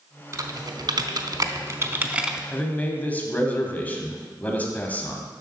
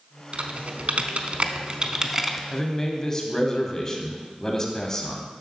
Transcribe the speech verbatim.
Having made this reservation, let us pass on.